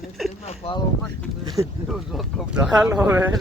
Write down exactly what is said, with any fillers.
ચાલો હવે